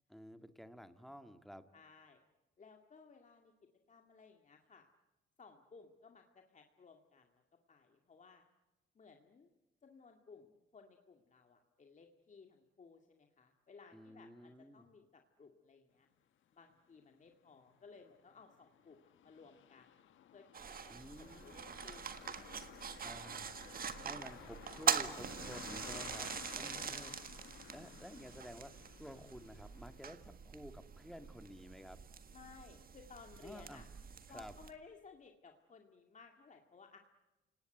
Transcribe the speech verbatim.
เออ เป็นแก๊งหลังห้อง ครับ ใช่ แล้วก็เวลามีกิจกรรม อะไรอย่างเงี้ยค่ะ สอง กลุ่มก็มักจะแท็กรวมกันแล้วก็ไป เพราะว่าเหมือนจำนวนกลุ่ม คนในกลุ่มเราอะเป็นเลขคี่ทั้งคู่ ใช่ไหมคะ เวลาอืที่แบบมันจะต้องม มีจับกลุ่ม อะไรอย่างเงี้ย บางทีมันไม่พอ ก็เลยเหมือนต้องเอา สอง กลุ่มมารวมกัน เพื่อที่จะอืสมม ดุลขึ้น อา ให้มันครบถ้วนครบคน ใช่ไหมครับ เออ แล้ว แล้วอย่างเงี้ยแสดงว่า ตัวคุณน่ะครับมักจะได้จับคู่กับเพื่อนคนนี้ไหมครับ? ไม่ คือตอนเอรอ ียนอ้าอว ะ เรคราับ ก็ไม่ได้สนิทกับคนนี้มากเท่าไร เพราะว่า อะ